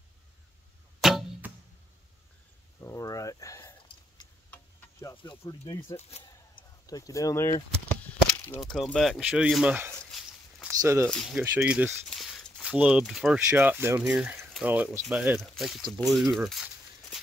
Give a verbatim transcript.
All right, shot felt pretty decent. I'll take you down there, and I'll come back and show you my setup. I'm gonna show you this flubbed first shot down here. Oh, it was bad. I think it's a blue or